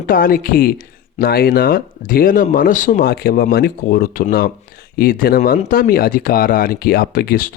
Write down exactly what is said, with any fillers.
ఉండటానికి నాయన దీన మనసు మాకివ్వమని కోరుతున్నాం. ఈ దినమంతా మీ అధికారానికి అప్పగిస్తూ